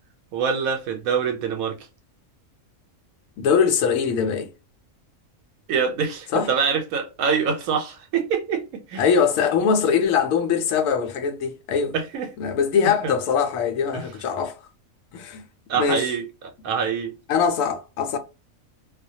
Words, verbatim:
ولا في الدوري الدنماركي؟ الدوري الاسرائيلي ده بقى ايه؟ يا ابني انت صح. بقى عرفت. ايوه صح. ايوه، اصل هم اسرائيل اللي عندهم بير سبع والحاجات دي، ايوه. لا بس دي هبده بصراحه، يعني دي ما كنتش اعرفها. ماشي. احييك احييك. انا اصعب اصعب